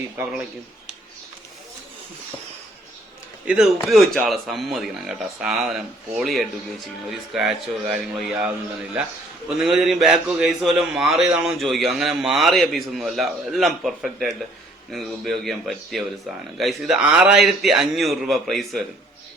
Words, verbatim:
കവറിളക്കും. ഇത് ഉപയോഗിച്ച ആളെ സമ്മതിക്കണം കേട്ടോ. സാധനം പൊളിയായിട്ട് ഉപയോഗിച്ചിരിക്കുന്നു. ഒരു സ്ക്രാച്ചോ കാര്യങ്ങളോ യാതൊന്നും തന്നെ ഇല്ല. അപ്പൊ നിങ്ങൾ ശരിക്കും ബാക്കോ കേസോ വല്ലതും മാറിയതാണോ എന്ന് ചോദിക്കും. അങ്ങനെ മാറിയ പീസൊന്നും അല്ല, എല്ലാം പെർഫെക്റ്റ് ആയിട്ട് നിങ്ങൾക്ക് ഉപയോഗിക്കാൻ പറ്റിയ ഒരു സാധനം ഗൈസ്. ഇത് ആറായിരത്തി അഞ്ഞൂറ് രൂപ പ്രൈസ് വരും.